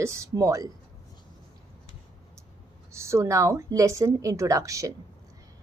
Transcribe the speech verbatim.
is small. So now lesson introduction.